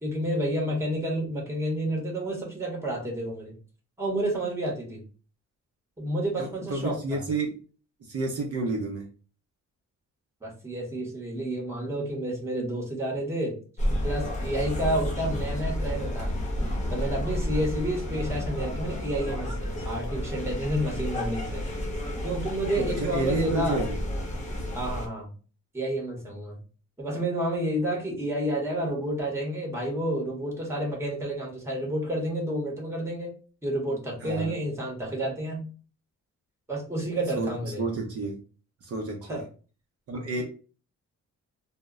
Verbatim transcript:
क्योंकि मेरे भैया मैकेनिकल मैकेनिकल इंजीनियर थे, तो वो सब चीज़ आके पढ़ाते थे वो मुझे, और मुझे समझ भी आती थी। तो मुझे तो बचपन से तो फिर शौक था। सीएससी सीएससी क्यों ली तूने? बस ये ऐसी इसलिए लिए, ये मान लो कि मेरे मेरे दोस्त जा रहे थे, प्लस एआई का उसका नया नया ट्रेंड था, तो मैंने अपनी सी एस सी स्पेशलाइजेशन लिया था एआई एम एस से, आर्टिफिशियल इंटेलिजेंस मशीन लर्निंग से। तो फिर मुझे एक अच्छा, जॉब में एआई देखा। एम से? हाँ हाँ हाँ, ए आई एम एल से हूँ मैं। तो बस मेरे दिमाग में यही था कि ए आई आ जाएगा, रोबोट आ जाएंगे भाई, वो रोबोट तो सारे मैकेनिकल काम तो सारे रोबोट कर देंगे, दो मिनट में कर देंगे। ये रोबोट थकते नहीं है, हाँ, इंसान थक जाते हैं। बस उसी का डर था सोच मुझे। सोच अच्छी है, सोच अच्छी है। अब ए